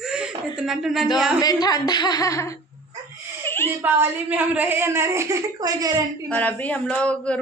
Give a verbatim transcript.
इतना ठंडा नहीं, ठंडा दीपावली में हम रहे या न रहे कोई गारंटी नहीं। और अभी हम लोग